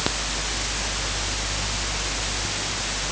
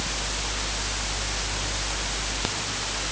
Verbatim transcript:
(no speech)